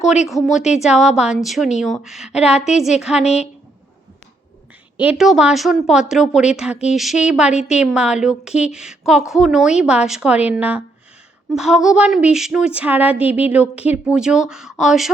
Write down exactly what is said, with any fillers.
করে ঘুমোতে যাওয়া বাঞ্ছনীয়। রাতে যেখানে এঁটো বাসনপত্র পড়ে থাকে সেই বাড়িতে মা লক্ষ্মী কখনোই বাস করেন না। ভগবান বিষ্ণু ছাড়া দেবী লক্ষ্মীর পুজো অস